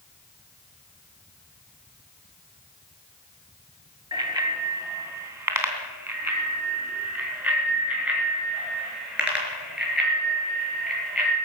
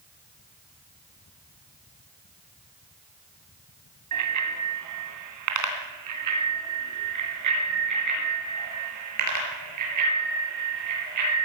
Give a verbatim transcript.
(no speech)